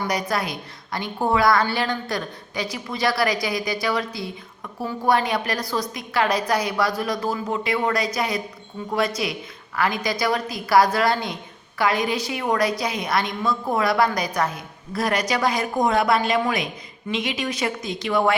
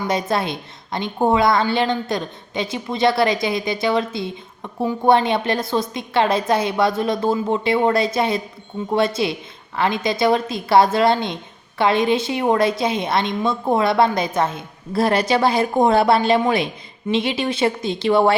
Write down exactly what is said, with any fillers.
बांधायचा आहे आणि कोहळा आणल्यानंतर त्याची पूजा करायची आहे. त्याच्यावरती कुंकवाने आपल्याला स्वस्तिक काढायचं आहे. बाजूला दोन बोटे ओढायचे आहेत कुंकवाचे आणि त्याच्यावरती काजळाने काळी रेषही ओढायची आहे आणि मग कोहळा बांधायचा आहे. घराच्या बाहेर कोहळा बांधल्यामुळे निगेटिव्ह शक्ती किंवा वाईट